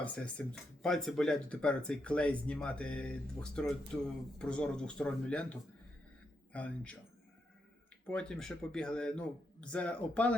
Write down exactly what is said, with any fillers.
З цим. Пальці болять дотепер цей клей знімати двохсторон... прозору двохсторонню ленту. Але нічого. Потім ще побігли, ну, за опалення.